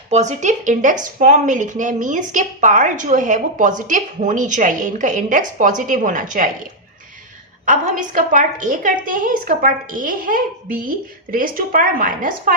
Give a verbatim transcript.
Positive index form में लिखना है, मीन्स के पार्ट जो है वो पॉजिटिव होनी चाहिए, इनका इंडेक्स पॉजिटिव होना चाहिए। अब हम इसका पार्ट ए करते हैं। इसका पार्ट ए है B raise to power minus five